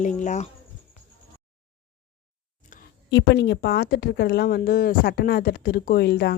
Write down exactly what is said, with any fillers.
இல்லைங்களா. இப்போ நீங்கள் பார்த்துட்ருக்கிறதுலாம் வந்து சட்டநாதர் திருக்கோயில் தாங்க.